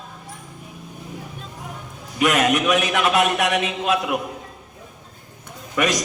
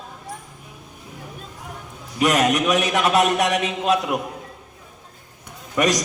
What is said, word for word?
Yeah, linwal na kapalitan na ng four. First